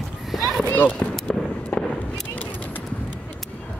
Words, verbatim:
Go.